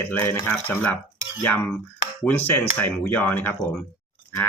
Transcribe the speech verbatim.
เลยนะครับสำหรับยำวุ้นเส้นใส่หมูยอนะครับผมอ่า